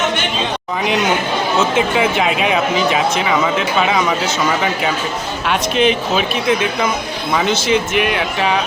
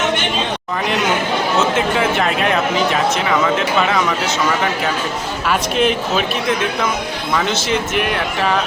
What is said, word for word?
প্রত্যেকটা জায়গায় আপনি যাচ্ছেন, আমাদের পাড়া আমাদের সমাধান ক্যাম্পে। আজকে এই খড়কিতে দেখলাম মানুষের যে একটা